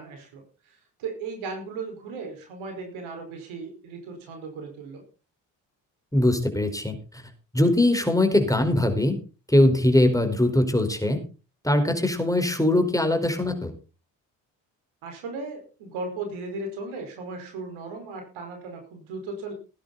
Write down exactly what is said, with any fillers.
আসলো। তো এই গানগুলো ঘুরে সময় দেখবেন আরো বেশি ঋতুর ছন্দ করে তুলল। বুঝতে পেরেছি। যদি সময়কে গান ভাবি, কেউ ধীরে বা দ্রুত চলছে, তার কাছে সময়ের সুরও কি আলাদা শোনাতো? আসলে গল্প ধীরে, ধীরে চললে সময়ের সুর নরম আর টানা, টানা খুব দ্রুত চলে